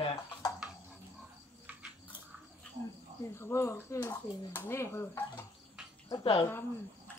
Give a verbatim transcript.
เป็นเขาบอกคือสิ่งนี้เขาเขาจะ